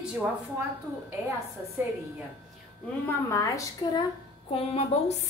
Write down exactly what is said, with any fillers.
A foto essa seria uma máscara com uma bolsinha.